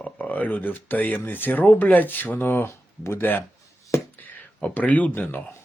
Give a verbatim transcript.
люди в таємниці роблять, воно буде оприлюднено.